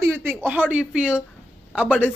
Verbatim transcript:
do you think, how do you feel about the